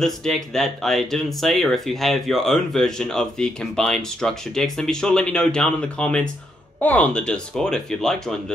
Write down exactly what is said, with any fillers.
this deck that I didn't say, or if you have your own version of the combined structure decks, then be sure to let me know down in the comments or on the Discord if you'd like. Join the